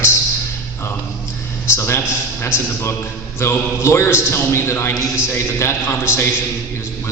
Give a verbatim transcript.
Um, so that's, that's in the book. Though lawyers tell me that I need to say that that conversation is, was